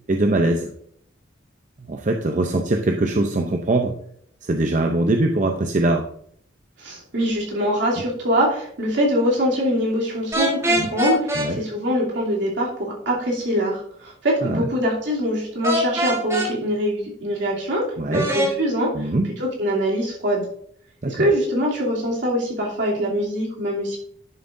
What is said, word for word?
et de malaise. En fait, ressentir quelque chose sans comprendre, c'est déjà un bon début pour apprécier l'art. Oui, justement, rassure-toi, le fait de ressentir une émotion sans tout comprendre, c'est Ouais. souvent le point de départ pour apprécier l'art. En fait, Ah, beaucoup d'artistes vont justement chercher à provoquer une, ré- une réaction, même ouais. confuse, hein, Mmh. plutôt qu'une analyse froide. Est-ce que D'accord. justement tu ressens ça aussi parfois avec la musique ou même le cinéma?